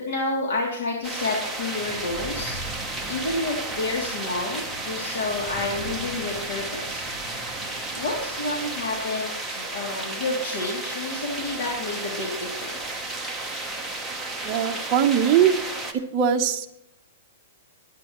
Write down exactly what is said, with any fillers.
Now I try to set clear goals, even if they're small, and so I really look for what's one habit um, you've changed recently that made a big difference? Well, for me, it was